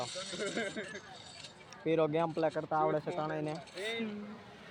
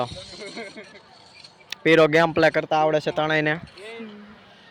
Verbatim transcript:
પીરો game play કરતા આવડે છે ત્રણેયને.